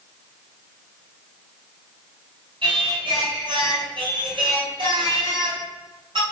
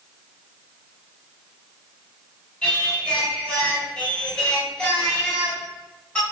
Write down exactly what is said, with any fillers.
(no speech)